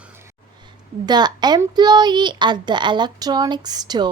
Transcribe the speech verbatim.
The employee at the electronics store